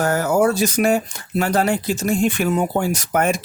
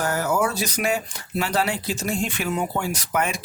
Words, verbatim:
है और जिसने न जाने कितनी ही फिल्मों को इंस्पायर